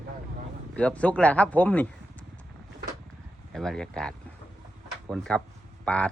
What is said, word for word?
เกือบสุกแล้วครับผมนี่บรรยากาศคนขับปาด